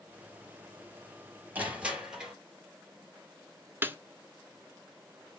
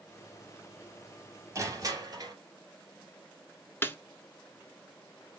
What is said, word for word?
(no speech)